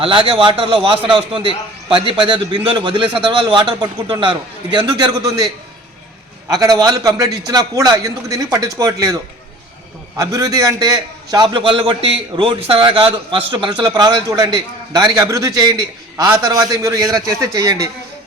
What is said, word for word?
అలాగే వాటర్లో వాసన వస్తుంది. పది పదిహేను బిందువులు వదిలేసిన తర్వాత వాళ్ళు వాటర్ పట్టుకుంటున్నారు. ఇది ఎందుకు జరుగుతుంది? అక్కడ వాళ్ళు కంప్లైంట్ ఇచ్చినా కూడా ఎందుకు దీన్ని పట్టించుకోవట్లేదు? అభివృద్ధి అంటే షాపులు పళ్ళు కొట్టి రోడ్ ఇస్తారా కాదు. ఫస్ట్ మనుషుల ప్రాణాలు చూడండి, దానికి అభివృద్ధి చేయండి. ఆ తర్వాత మీరు ఏదైనా చేస్తే చేయండి.